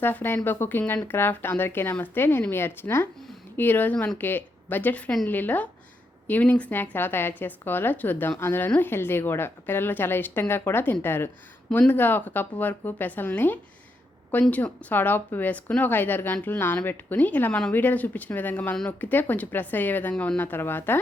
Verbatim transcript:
Friend by cooking and craft అందరికీ నమస్తే. నేను మీ అర్చన. ఈరోజు మనకి బడ్జెట్ ఫ్రెండ్లీలో ఈవినింగ్ స్నాక్స్ ఎలా తయారు చేసుకోవాలో చూద్దాం. అందులోనూ హెల్దీ కూడా, పిల్లలు చాలా ఇష్టంగా కూడా తింటారు. ముందుగా ఒక కప్పు వరకు పెసల్ని కొంచెం సోడా ఉప్పు వేసుకుని ఒక ఐదారు గంటలు నానబెట్టుకుని ఇలా మనం వీడియోలో చూపించిన విధంగా మనం నొక్కితే కొంచెం ప్రెస్ అయ్యే విధంగా ఉన్న తర్వాత